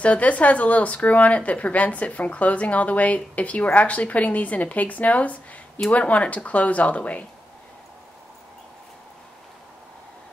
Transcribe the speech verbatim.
So this has a little screw on it that prevents it from closing all the way. If you were actually putting these in a pig's nose, you wouldn't want it to close all the way.